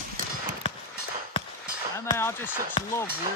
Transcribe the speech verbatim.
And they are just such lovely